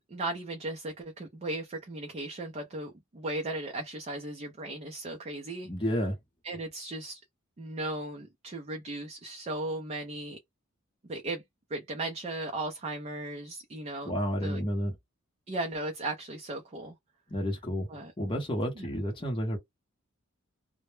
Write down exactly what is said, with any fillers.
not even just like a co- way for communication, but the way that it exercises your brain is so crazy. Yeah. And it's just known to reduce so many, like it with dementia, Alzheimer's, you know, Wow, I the didn't like, know that. yeah, no, it's actually so cool. That is cool. But Well, best of luck to yeah. you. That sounds like a